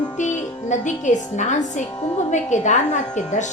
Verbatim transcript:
नदी के स्नान से कुंभ में केदारनाथ के दर्शन